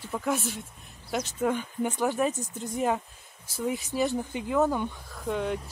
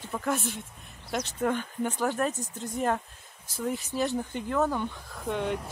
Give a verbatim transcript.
показывать. Так что наслаждайтесь, друзья, в своих снежных регионах.